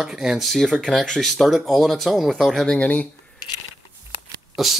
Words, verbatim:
and see if it can actually start it all on its own without having any assistance.